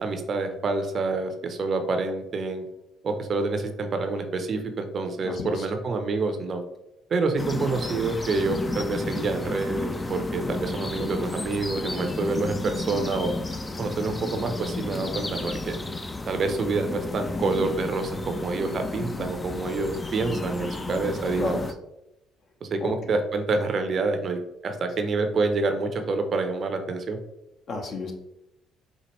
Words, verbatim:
amistades falsas que solo aparenten o que solo te necesiten para algo en específico, entonces, Así por lo es. menos con amigos, no. Pero sí con conocidos que yo tal vez seguía en redes, porque tal vez son amigos de otros amigos, y al momento de verlos en persona o conocerlos un poco más, pues sí me he dado cuenta, ¿no? De que tal vez su vida no es tan color de rosa como ellos la pintan, como ellos piensan en su cabeza, digamos. Claro. Entonces ahí como que te das cuenta de las realidades, ¿no? Y hasta qué nivel pueden llegar muchos solo para llamar la atención. Así es.